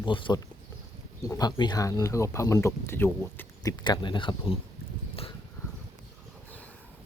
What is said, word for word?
โบสถ์พระวิหารแล้วก็พระมณฑปจะอยู่ติดๆกันเลยนะครับผม